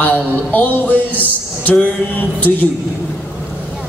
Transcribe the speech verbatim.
I'll always turn to you.